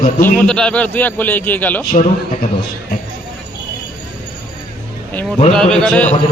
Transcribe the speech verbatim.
এই মুহূর্তে টাইব্রেকার দুই এক গোলে এগিয়ে গেল এই মুহূর্তে টাইব্রেকারে